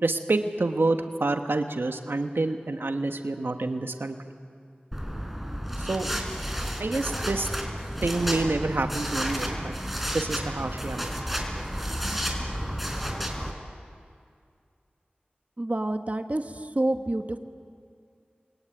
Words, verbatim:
respect the worth of our cultures until and unless we are not in this country. So I guess this thing may never happen to anyone, but this is the harsh reality. Wow, that is so beautiful.